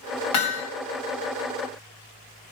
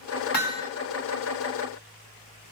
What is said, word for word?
(no speech)